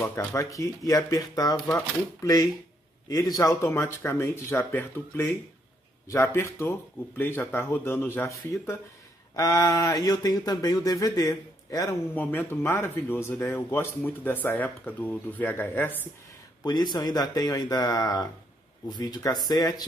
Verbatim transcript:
Colocava aqui e apertava o play. Ele já automaticamente já aperta o play. Já apertou, o play já está rodando já a fita. Ah, e eu tenho também o D V D. Era um momento maravilhoso, né? Eu gosto muito dessa época do, do V H S. Por isso eu ainda tenho ainda o videocassete.